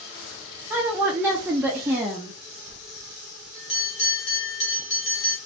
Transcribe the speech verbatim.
I don't want nothing but him.